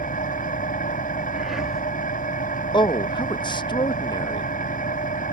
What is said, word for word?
Oh, how extraordinary!